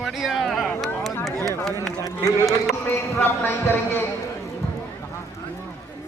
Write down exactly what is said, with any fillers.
बढ़िया।